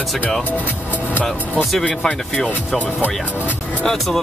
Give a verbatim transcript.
minutes ago, but we'll see if we can find a few to film it for you. That's a little